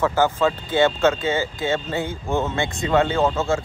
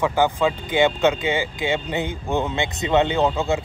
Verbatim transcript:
फटाफट कैब करके, कैब नहीं वो मैक्सी वाली ऑटो करके